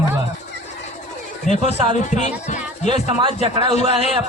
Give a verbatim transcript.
देखो सावित्री, ये समाज जकड़ा हुआ है।